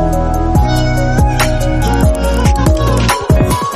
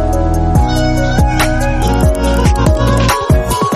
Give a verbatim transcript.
(no speech)